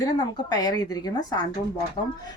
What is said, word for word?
ഇതിന് നമുക്ക് പെയർ ചെയ്തിരിക്കുന്ന സാൻഡൂൺ ബോട്ടം